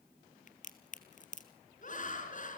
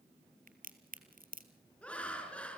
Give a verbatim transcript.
(no speech)